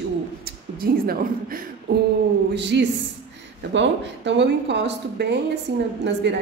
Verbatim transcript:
o, o jeans não, o giz, tá bom? Então eu encosto bem assim nas beiradinhas.